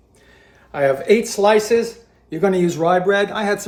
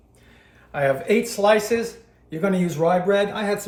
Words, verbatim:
I have eight slices. You're going to use rye bread. I had some